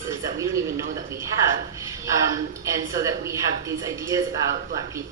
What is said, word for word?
that we don't even know that we have, yeah. um, and so that we have these ideas about Black people